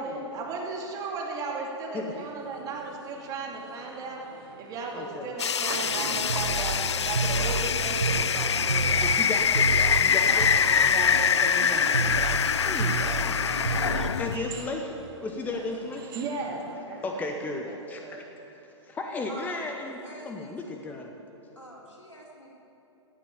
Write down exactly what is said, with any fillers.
I wasn't sure whether y'all were still in Canada or not. I'm still trying to find out if y'all were still in Canada. You got this. You got this. And the installation? Was she there at the installation? Yes. Okay, good. Hey, man. Come on, look at God.